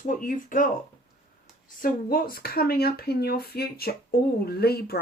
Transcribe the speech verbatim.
what you've got. So what's coming up in your future? Oh, Libra.